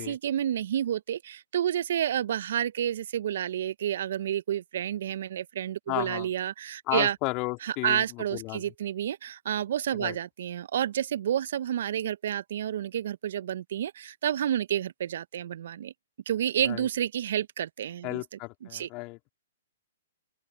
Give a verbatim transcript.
जी, के में नहीं होते, तो वो जैसे अ, बाहर के जैसे बुला लिए कि अगर मेरी कोई फ्रेंड है, मैंने फ्रेंड को हाँ, बुला हाँ। लिया या आस-पड़ोस ह की वो आस-पड़ोस बुला की लें। जितनी भी हैं अ, वो सब आ राइट, जाती हैं और जैसे वो सब हमारे घर पे आती हैं और उनके घर पे जब बनती हैं, तब हम उनके घर पे जाते हैं बनवाने, क्योंकि राइट। एक-दूसरे की हेल्प करते हैं हेल्प इस त करते हैं, जी। राइट।